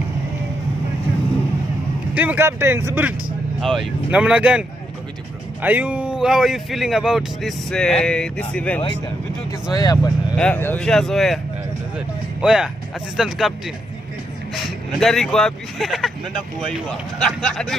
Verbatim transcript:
Team captain Zibrit. How are you? Namna gani? Are you how are you feeling about this uh, this ah, event? Kawaida. Vitu kizoea bwana. Ushazoea. Oya, assistant captain. Ngari iko wapi? Nenda kuwaiwa.